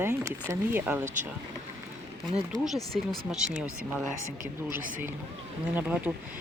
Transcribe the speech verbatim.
Це не є алеча. Вони дуже сильно смачні, оці малесенькі, дуже сильно. Вони набагато